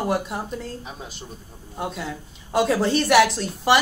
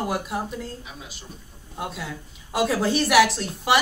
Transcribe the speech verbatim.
What company? I'm not sure what the company is. Okay. Okay, but he's actually funding.